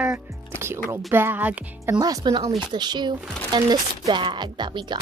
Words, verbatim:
the cute little bag, and last but not least the shoe and this bag that we got.